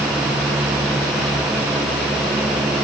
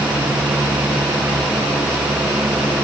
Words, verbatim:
(no speech)